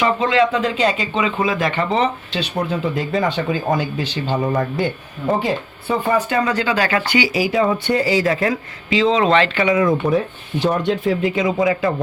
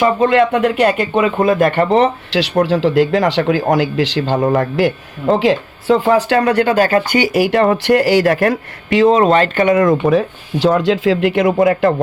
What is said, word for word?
সবগুলোই আপনাদেরকে এক এক করে খুলে দেখাবো, শেষ পর্যন্ত দেখবেন, আশা করি অনেক বেশি ভালো লাগবে। ওকে, সো ফার্স্টে আমরা যেটা দেখাচ্ছি এইটা হচ্ছে এই দেখেন পিওর হোয়াইট কালারের উপরে জর্জেট ফেব্রিকের উপর একটা